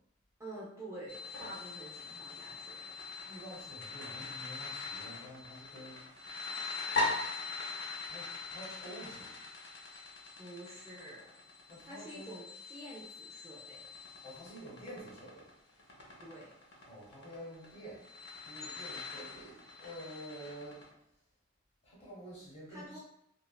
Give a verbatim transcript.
嗯，对，大部分情况下是。预报显示我们今天它使用方它是跟它它抽纸。不是，它是一种电子设备。哦，它是一种电子设备。对。哦，它会要用电，用电子设备。呃，它大部分时间。它都